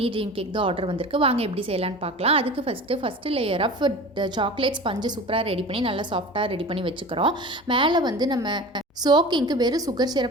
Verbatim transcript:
Dream cake தான் order வந்திருக்கு. வாங்க எப்படி செய்யலான்னு பார்க்கலாம். அதுக்கு first first layer of chocolate sponge சூப்பராக ரெடி பண்ணி நல்லா சாஃப்டாக ரெடி பண்ணி வச்சுக்கிறோம். மேலே வந்து நம்ம சோக்கிங்க்கு வெறும் சுகர் சிரப்